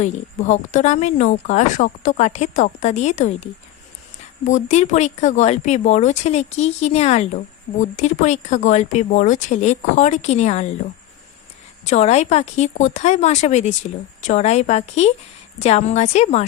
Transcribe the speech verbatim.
তৈরি। ভক্তরামের নৌকা শক্ত কাঠের তক্তা দিয়ে তৈরি। বুদ্ধির পরীক্ষা গল্পে বড় ছেলে কি কিনে আনলো? বুদ্ধির পরীক্ষা গল্পে বড় ছেলে খড় কিনে আনলো। চড়াই পাখি কোথায় বাসা বেঁধেছিল? চড়াই পাখি জাম গাছে বাসা